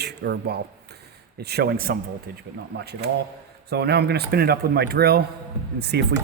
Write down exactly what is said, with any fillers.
or well, it's showing some voltage, but not much at all. So now I'm going to spin it up with my drill and see if we